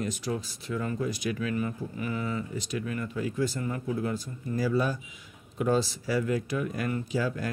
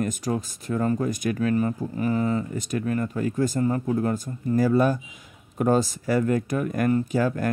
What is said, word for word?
Stokes थ्योरमको स्टेटमेन्टमा statement अथवा इक्वेसनमा put गर्छौं nebula cross A vector an cap